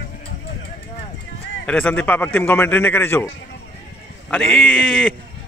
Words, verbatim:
रेशम दी पापा team commentary ने करे जो अरे